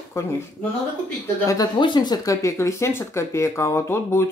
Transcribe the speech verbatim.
Конечно. Ну, надо купить тогда. Этот восемьдесят копеек или семьдесят копеек, а вот тот будет